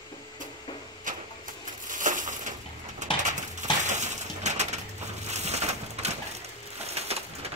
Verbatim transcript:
(no speech)